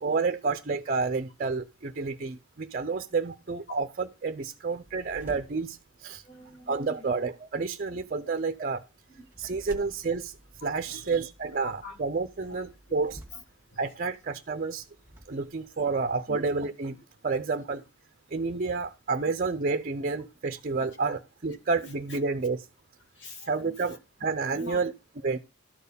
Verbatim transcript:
overhead cost like uh, rental, utility, which allows them to offer a discounted and uh, deals on the product. Additionally, for the like uh, seasonal sales, flash sales, and uh, promotional codes attract customers looking for uh, affordability. For example, in India, Amazon Great Indian Festival or Flipkart Big Billion Days have become an annual event